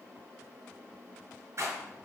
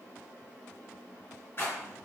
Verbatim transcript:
(no speech)